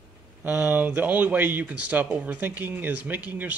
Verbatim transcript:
Uh, the only way you can stop overthinking is making yourself